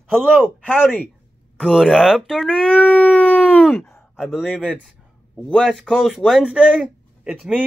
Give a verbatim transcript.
hello, howdy, good afternoon. I believe it's West Coast Wednesday. It's me.